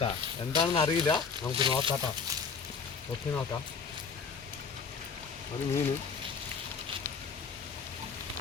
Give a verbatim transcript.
എന്താണെന്ന് അറിയില്ല, നമുക്ക് നോക്കാട്ടോ. ഒത്തി നോക്കാം. ഒരു മീൻ